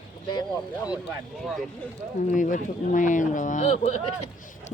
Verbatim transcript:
มีวัตถุแมงเหรอ